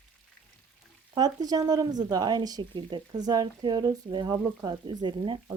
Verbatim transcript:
Patlıcanlarımızı da aynı şekilde kızartıyoruz ve havlu kağıt üzerine alıyoruz.